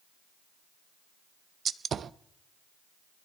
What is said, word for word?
(no speech)